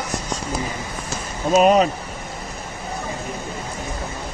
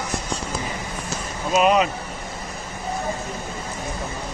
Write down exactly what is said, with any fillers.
Come on.